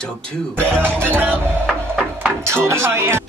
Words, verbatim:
Dope too. Oh, yeah.